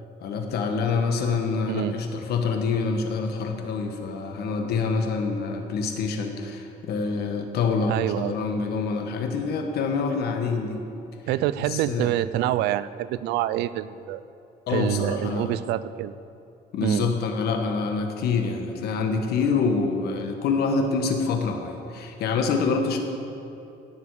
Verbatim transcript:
انا بتاع اللي انا مثلا انا مش الفتره دي انا مش قادر اتحرك قوي، فانا اديها مثلا بلاي ستيشن، آه، طاوله، ايوه. شطرنج، دومنه، الحاجات اللي هي بتعملها واحنا قاعدين دي. انت بتحب بس الت- تنوع يعني، بتحب تنوع ايه في ال- في اه ال- بصراحه الهوبيز لا. بتاعتك كده. امم. بالظبط، انا لا انا انا كتير يعني، هتلاقي عندي كتير وكل واحده بتمسك فتره معينه. يعني مثلا انت جربت